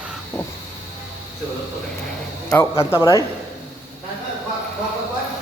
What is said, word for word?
Oh, kanta ba rin?